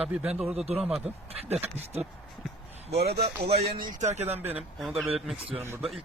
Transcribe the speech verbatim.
Abi ben de orada duramadım. Ben de kaçtım. Bu arada olay yerini ilk terk eden benim. Onu da belirtmek istiyorum burada. İlk